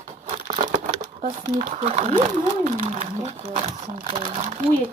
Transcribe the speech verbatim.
Was nicht gut. Wie neun?